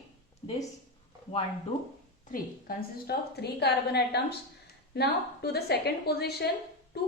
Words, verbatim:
this one, two, three consists of three carbon atoms. Now to the second position, two